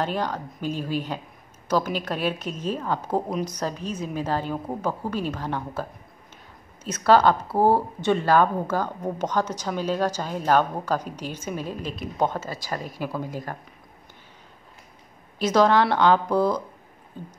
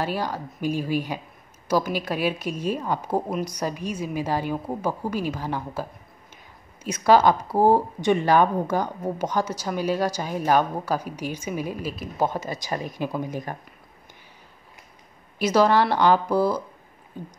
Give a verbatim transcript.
जिम्मेदारियाँ मिली हुई हैं, तो अपने करियर के लिए आपको उन सभी जिम्मेदारियों को बखूबी निभाना होगा। इसका आपको जो लाभ होगा वो बहुत अच्छा मिलेगा, चाहे लाभ वो काफ़ी देर से मिले लेकिन बहुत अच्छा देखने को मिलेगा। इस दौरान आप